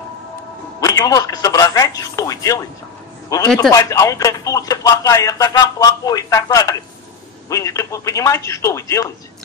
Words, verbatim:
Вы немножко соображаете, что вы делаете? Вы выступаете, это... а он говорит, Турция плохая, Эрдоган плохой и так далее. Вы, вы понимаете, что вы делаете?